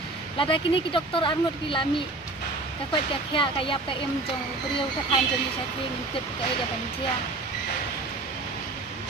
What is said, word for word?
Lada kini ki Doktor Arnold Pilami dapat kakek kaya P M jong beliau ketan jong setting tip kaya dia pancia.